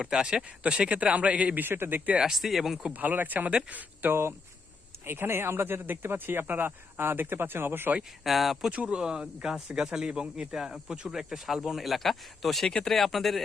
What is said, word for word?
করতে আসে। তো সেক্ষেত্রে আমরা এই বিষয়টা দেখতে আসছি এবং খুব ভালো লাগছে আমাদের। তো এখানে আমরা যেটা দেখতে পাচ্ছি, আপনারা দেখতে পাচ্ছেন অবশ্যই প্রচুর গাছ গাছালি এবং এটা প্রচুর একটা শালবন এলাকা। তো সেই ক্ষেত্রে আপনাদের